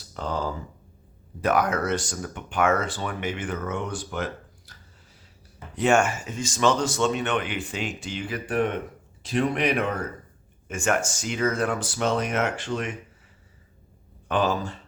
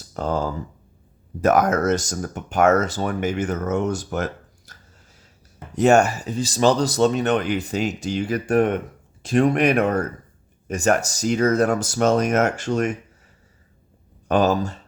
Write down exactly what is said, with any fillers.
Um, the iris and the papyrus one, maybe the rose, but yeah, if you smell this, let me know what you think. Do you get the cumin, or is that cedar that I'm smelling actually? Um,